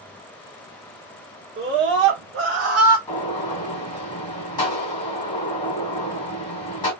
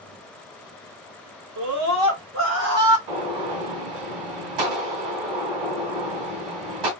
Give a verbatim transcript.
(no speech)